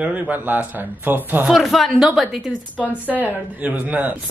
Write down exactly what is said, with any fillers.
Where we went last time? For fun. For fun. No, but it was sponsored. It was not.